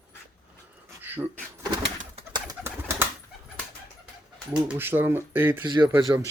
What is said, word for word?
Şu bu uçlarımı eğitici yapacağım.